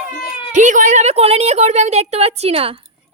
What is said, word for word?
ঠিক ওইভাবে কোলে নিয়ে করবে আমি দেখতে পাচ্ছি না।